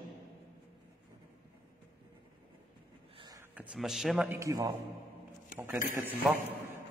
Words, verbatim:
Këtë më shema i kival. On këtë këtë më